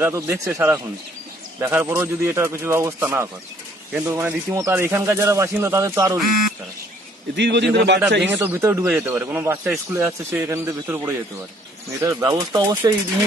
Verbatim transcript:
এরা তো দেখছে সারাক্ষণ, দেখার পরেও যদি এটার কিছু ব্যবস্থা না করে, কিন্তু মানে রীতিমতো আর এখানকার যারা বাসিন্দা তাদের তো আরো দীর্ঘদিন ধরে বাচ্চা ভেঙে তো ভিতরে ঢুকে যেতে পারে, কোনো বাচ্চা স্কুলে যাচ্ছে সে এখান থেকে ভিতরে পড়ে যেতে পারে। এটার ব্যবস্থা অবশ্যই